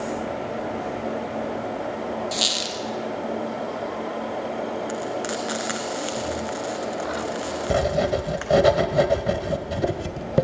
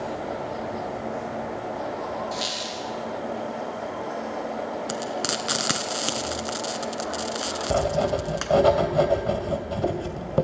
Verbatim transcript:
(no speech)